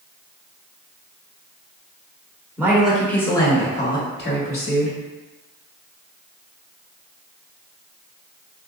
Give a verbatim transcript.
Mighty lucky piece of land, I call it, Terry pursued.